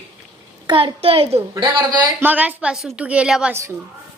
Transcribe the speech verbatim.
करतोय तो. कुठे करतोय? मगाचपासून तू गेल्यापासून.